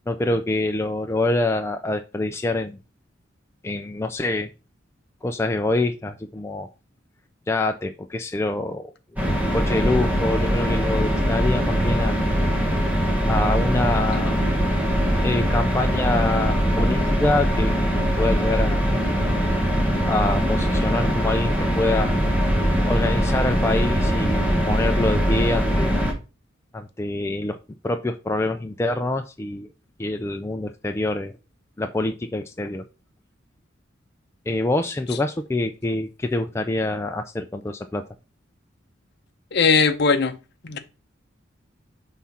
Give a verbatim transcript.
no creo que lo, lo vaya a desperdiciar en, en, no sé, cosas egoístas, así como yates o qué sé yo, un coche de lujo. Yo creo que lo destinaría más bien a, a una eh, campaña política que pueda llegar a, a posicionar como alguien que pueda organizar al país y ponerlo de pie ante, ante los propios problemas internos y, y el mundo exterior, eh, la política exterior. Eh, vos, en tu caso, ¿qué, qué, qué te gustaría hacer con toda esa plata? Eh, bueno,